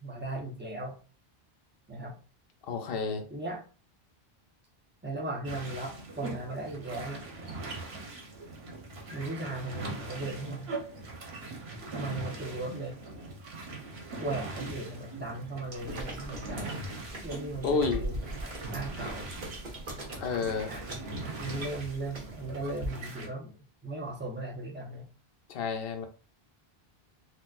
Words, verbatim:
มาได้อีกแล้วนะครับโอเคทีเนี้ยในระหว่างที่เรารับส่งงานมาได้อีกแล้วเนี่ยมีวิชาเนี่ยจะเดินเนี่ยทำไมมันตีรถเลยแหวกไปอยู่ดำเข้ามาเลยโอ้ยหน้าเก่าเออเริ่มเริ่มมันก็เริ่มถือว่าไม่เหมาะสมอะไรพฤติกรรมเลยใช่